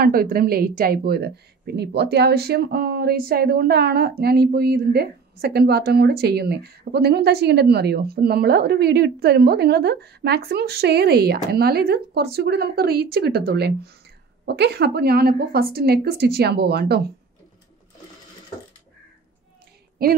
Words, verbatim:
കേട്ടോ ഇത്രയും ലേറ്റ് ആയി പോയത്. പിന്നെ ഇപ്പോൾ അത്യാവശ്യം റീച്ച് ആയതുകൊണ്ടാണ് ഞാനിപ്പോൾ ഈ ഇതിൻ്റെ സെക്കൻഡ് പാർട്ടും കൂടി ചെയ്യുന്നത്. അപ്പോൾ നിങ്ങൾ എന്താ ചെയ്യേണ്ടതെന്ന് അറിയോ? അപ്പം നമ്മൾ ഒരു വീഡിയോ ഇട്ട് തരുമ്പോൾ നിങ്ങളത് മാക്സിമം ഷെയർ ചെയ്യുക, എന്നാലേ ഇത് കുറച്ചുകൂടി നമുക്ക് റീച്ച് കിട്ടത്തുള്ളേ. ഓക്കെ, അപ്പോൾ ഞാനിപ്പോൾ ഫസ്റ്റ് നെക്ക് സ്റ്റിച്ച് ചെയ്യാൻ പോവാം കേട്ടോ.